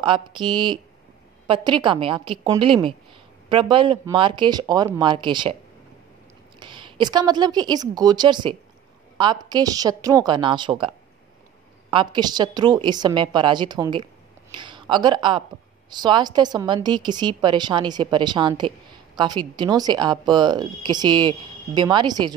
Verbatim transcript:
आपकी पत्रिका में, आपकी कुंडली में प्रबल मार्केश और मार्केश है। इसका मतलब कि इस गोचर से आपके शत्रुओं का नाश होगा, आपके शत्रु इस समय पराजित होंगे। अगर आप स्वास्थ्य संबंधी किसी परेशानी से परेशान थे, काफ़ी दिनों से आप किसी बीमारी से